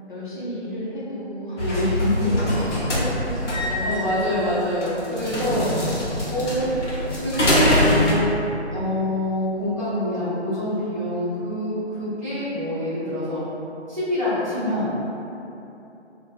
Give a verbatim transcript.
열심히 일을 해도 돈을 못 벌 수 어 있잖아요. 맞아요, 맞아요. 그래서 어 그게 어 공과금이랑 고정 비용 그 그게 뭐 예를 들어서 십이라고 치면